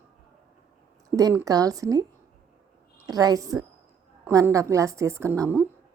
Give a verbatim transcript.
దీనికి కావాల్సిన rice one and half glass తీసుకున్నాము.